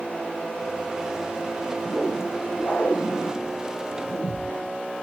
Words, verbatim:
(no speech)